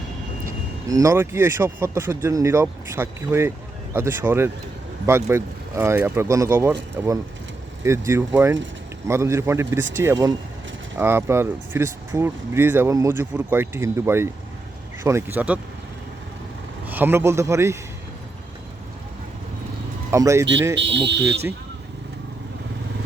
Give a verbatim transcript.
নরকী এসব হত্যাসজ্জের নীরব সাক্ষী হয়ে আছে শহরের বাঘ বাই আপনার গণকবর এবং এর জিরো পয়েন্ট মাদম জিরো পয়েন্টের ব্রিজটি এবং আপনার ফিরোজপুর ব্রিজ এবং মজুপুর কয়েকটি হিন্দু বাড়ি অনেক কিছু। অর্থাৎ আমরা বলতে পারি আমরা এই দিনে মুক্ত হয়েছি।